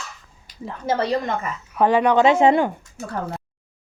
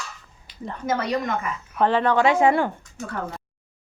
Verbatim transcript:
ल नभए यो नखा हल्ला नगराइ सानो म खाउन